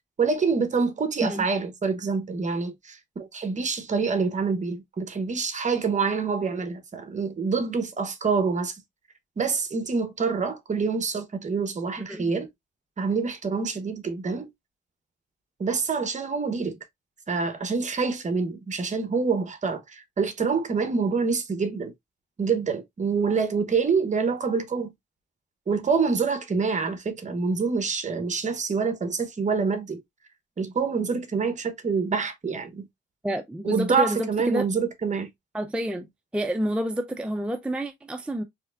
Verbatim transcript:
ولكن بتمقتي اهم. أفعاله for example يعني ما بتحبّيش الطريقة اللي بيتعامل بيها، ما بتحبّيش حاجة معيّنة هو بيعملها، فم ضده في أفكاره مثلًا، بس أنتِ مضطرة كل يوم الصبح تقولي له صباح اهم. الخير، تعامليه باحترام شديد جدًا بس علشان هو مديرِك، فعشان أنتِ خايفة منّه مش عشان هو محترم، فالاحترام كمان موضوع نسبي جدًا، جدًا، ولا وتاني ليه علاقة بالقوة، والقوة منظورها اجتماعي على فكرة، المنظور مش مش نفسي ولا فلسفي ولا مادي، القوة منظور اجتماعي بشكل بحت يعني، ف بالضبط كده، والضعف بالضبط كمان كده منظور اجتماعي. حرفيًا، هي الموضوع بالضبط ك هو موضوع اجتماعي أصلًا